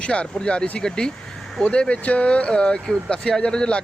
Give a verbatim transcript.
ਹੁਸ਼ਿਆਰਪੁਰ ਜਾ ਰਹੀ ਸੀ ਗੱਡੀ, ਉਹਦੇ ਵਿੱਚ ਦਸਿਆ ਜਾ ਰਿਹਾ